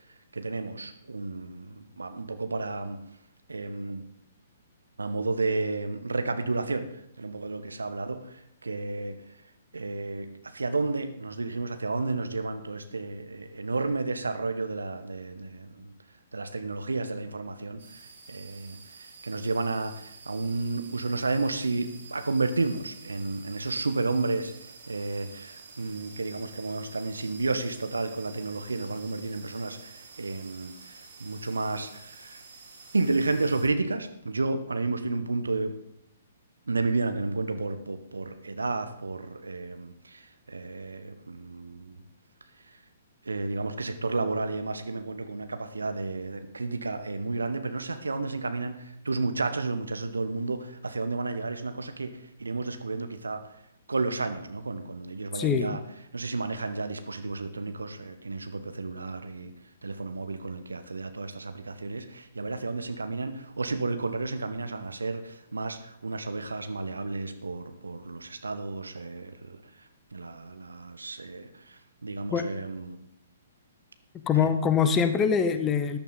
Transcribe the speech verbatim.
que tenemos un, un poco para, eh, a modo de recapitulación, en un poco de lo que se ha hablado, que eh, hacia dónde nos dirigimos, hacia dónde nos llevan todo este enorme desarrollo de, la, de, de, de las tecnologías de la información, eh, que nos llevan a, a un uso, no sabemos si a convertirnos en, en esos superhombres eh, que digamos que vamos también simbiosis total con la tecnología, nos van a convertir en personas eh, mucho más inteligentes o críticas. Yo ahora mismo estoy en un punto de, de mi vida en el que me encuentro por, por, por edad, por eh, eh, eh, digamos que sector laboral y demás, que me encuentro con una capacidad de, de crítica eh, muy grande, pero no sé hacia dónde se encaminan tus muchachos y los muchachos de todo el mundo, hacia dónde van a llegar. Es una cosa que iremos descubriendo quizá con los años, ¿no? Con, con ellos van Sí, ya, no sé si manejan ya dispositivos electrónicos, eh, tienen su propio celular y teléfono móvil con el que acceder a todas estas aplicaciones, y a ver hacia dónde se encaminan, o si por el contrario se encaminan a ser más unas ovejas maleables por, por los estados, eh, la, las, eh, digamos... pues, Eh, como, como siempre le, le